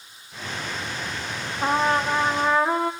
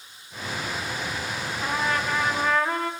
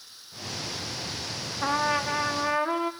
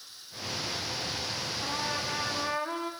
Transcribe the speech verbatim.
(no speech)